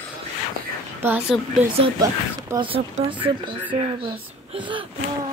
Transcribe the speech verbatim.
Passa, passa, passa, passa, passa, passa, passa.